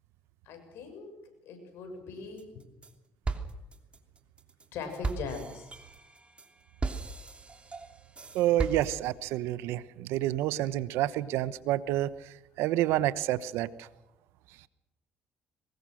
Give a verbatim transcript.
I think it would be traffic jams. Uh, yes, absolutely. There is no sense in traffic jams, but uh, everyone accepts that.